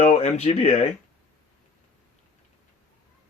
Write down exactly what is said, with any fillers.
M G B A.